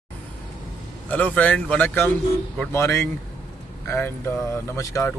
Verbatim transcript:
Hello friend, vanakkam, good morning and uh, namaskar.